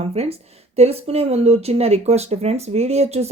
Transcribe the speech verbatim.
friends తెలుసుకునే ముందు చిన్న రిక్వెస్ట్ ఫ్రెండ్స్, వీడియో చూసి